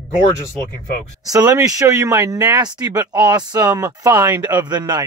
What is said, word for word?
gorgeous looking, folks. So let me show you my nasty but awesome find of the night.